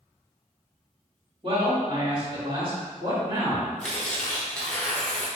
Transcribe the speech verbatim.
"Well," I asked at last, "what now?"